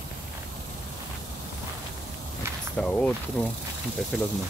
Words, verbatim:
Aqui está outro. Vou tentar se elas